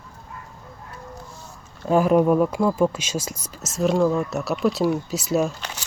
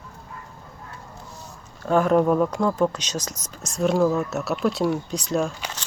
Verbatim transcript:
Агроволокно поки що свернула отак, а потім після